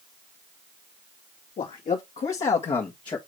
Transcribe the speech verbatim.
Why, of course I'll come, chirped